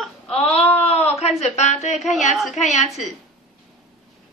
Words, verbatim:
哦，看嘴巴，对，看牙齿，看牙齿。